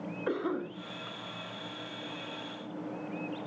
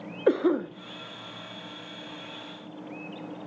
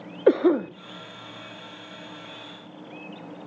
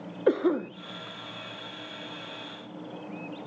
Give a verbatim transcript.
(no speech)